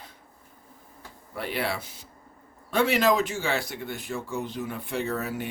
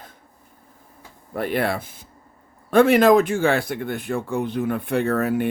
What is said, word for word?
But yeah. Let me know what you guys think of this Yokozuna figure in the